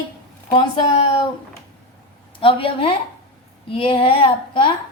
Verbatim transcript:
कौन सा अवयव है? ये है आपका